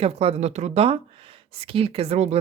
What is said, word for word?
вкладено труда, скільки зроблено